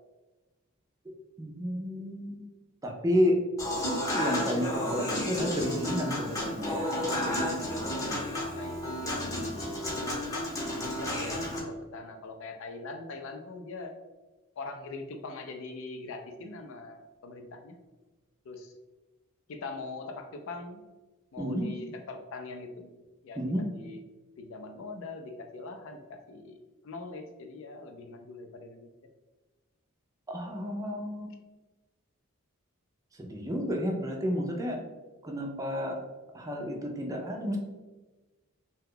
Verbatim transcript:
Tapi yang paling awal itu kan perizinan sebenarnya. Sana kalau kayak Thailand, Thailand tuh dia orang ngirim cupang aja digratisin sama pemerintahnya. Terus kita mau ternak cupang, mau mm-hmm. di sektor pertanian itu, ya mm-hmm. dikasih pinjaman modal, dikasih lahan, dikasih knowledge, jadi ya lebih maju daripada Indonesia. Oh, sedih juga ya, berarti maksudnya kenapa hal itu tidak ada?